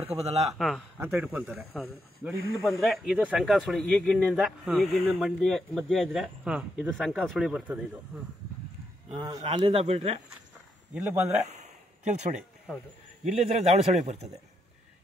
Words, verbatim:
ಹಾಕಬಹುದಲ್ಲ ಅಂತ ಇಟ್ಕೊಂತಾರೆ ನೋಡಿ. ಇಲ್ಲಿ ಬಂದ್ರೆ ಇದು ಸಂಕಾಲ ಸುಳಿ, ಈ ಗಿಣ್ಣಿಂದ ಈ ಗಿಣ್ಣ ಮಂಡಿ ಮಧ್ಯ ಇದ್ರೆ ಇದು ಸಂಕಾಲ ಸುಳಿ ಬರ್ತದೆ. ಇದು ಅಲ್ಲಿಂದ ಬಿಟ್ರೆ ಇಲ್ಲಿ ಬಂದ್ರೆ ಕಿಲ್ ಸುಳಿ, ಇಲ್ಲಿದ್ರೆ ದಾವಣ ಸುಳಿ ಬರ್ತದೆ.